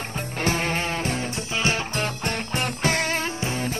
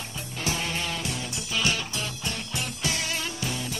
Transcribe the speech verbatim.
(no speech)